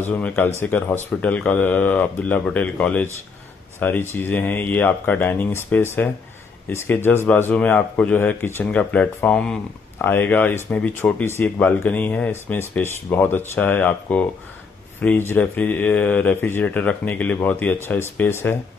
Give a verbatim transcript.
बाजू में कालसेकर हॉस्पिटल का अब्दुल्ला पटेल कॉलेज सारी चीजें हैं। ये आपका डाइनिंग स्पेस है। इसके जस्ट बाजू में आपको जो है किचन का प्लेटफॉर्म आएगा। इसमें भी छोटी सी एक बालकनी है। इसमें स्पेस बहुत अच्छा है। आपको फ्रिज रेफ्रिजरेटर रखने के लिए बहुत ही अच्छा स्पेस है।